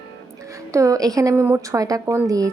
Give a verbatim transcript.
তো এখানে আমি মোট ছয়টা কোণ দিয়েছি।